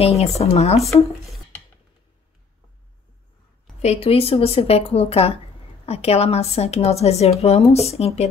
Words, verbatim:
bem essa massa. Feito isso, você vai colocar aquela maçã que nós reservamos em pedaços.